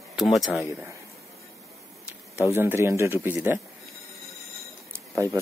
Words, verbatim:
ತುಂಬಾ ಚೆನ್ನಾಗಿದೆ. Thousand three hundred rupees ಇದೆ. ಫೈವ್